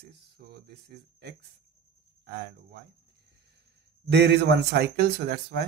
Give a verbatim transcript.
this. So this is X and Y. There is one cycle, so that's why